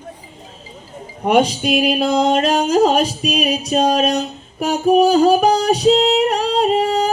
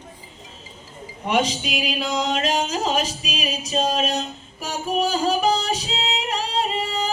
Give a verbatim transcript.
হস্তির নরং হস্তির চরং কাকুয়া বাসের